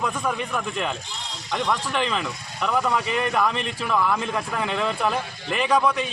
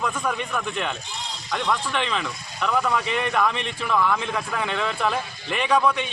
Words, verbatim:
Bus service రద్దు చేయాలి. అది ఫస్ట్ డిమాండ్. తర్వాత మాకు ఏదైతే హామీలు ఇచ్చిండో హామీలు ఖచ్చితంగా నెరవేర్చాలి. లేకపోతే